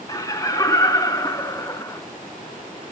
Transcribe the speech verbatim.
(no speech)